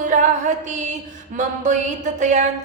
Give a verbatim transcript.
राहती मुंबईत तयांचा